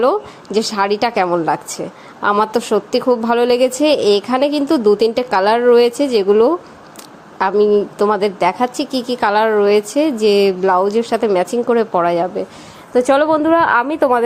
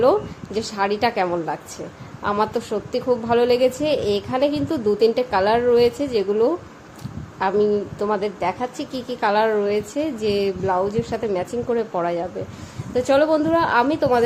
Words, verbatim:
যে শাড়িটা কেমন লাগছে। আমার তো সত্যি খুব ভালো লেগেছে। এখানে কিন্তু দু তিনটে কালার রয়েছে, যেগুলো আমি তোমাদের দেখাচ্ছি কি কি কালার রয়েছে, যে ব্লাউজের সাথে ম্যাচিং করে পরা যাবে। তো চলো বন্ধুরা, আমি তোমাদের